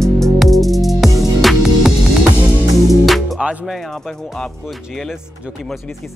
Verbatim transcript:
तो आज मैं यहाँ पर हूँ आपको जी एल एस जो कि मर्सिडीज की